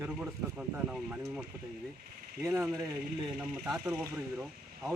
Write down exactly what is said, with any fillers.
ತೆರವುಗೊಳಿಸಬೇಕು ಅಂತ ನಾವು ಮನವಿ ಮಾಡ್ಕೊತಾ ಇದ್ದೀವಿ. ಏನಂದರೆ ಇಲ್ಲಿ ನಮ್ಮ ತಾತರು ಒಬ್ಬರು ಇದ್ದರು,